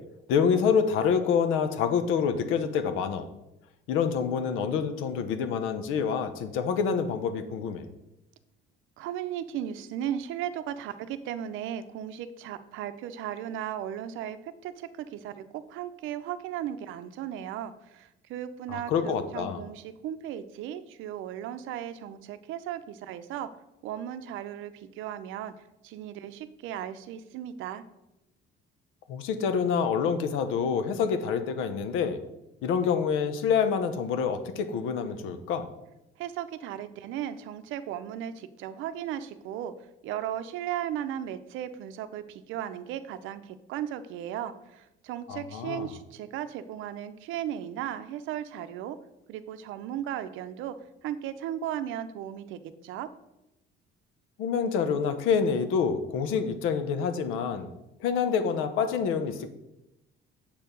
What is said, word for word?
내용이 서로 다르거나 자극적으로 느껴질 때가 많아. 이런 정보는 어느 정도 믿을 만한지와 진짜 확인하는 방법이 궁금해. 커뮤니티 뉴스는 신뢰도가 다르기 때문에 공식 자- 발표 자료나 언론사의 팩트체크 기사를 꼭 함께 확인하는 게 안전해요. 아, 교육부나 그럴 것 교육청 같다. 공식 홈페이지, 주요 언론사의 정책 해설 기사에서 원문 자료를 비교하면 진위를 쉽게 알 수 있습니다. 공식 자료나 언론 기사도 해석이 다를 때가 있는데, 이런 경우엔 신뢰할 만한 정보를 어떻게 구분하면 좋을까? 해석이 다를 때는 정책 원문을 직접 확인하시고 여러 신뢰할 만한 매체의 분석을 비교하는 게 가장 객관적이에요. 정책 시행 아, 주체가 제공하는 큐앤에이나 해설 자료, 그리고 전문가 의견도 함께 참고하면 도움이 되겠죠. 해명 자료나 큐앤에이도 공식 입장이긴 하지만 편향되거나 빠진 내용이 있을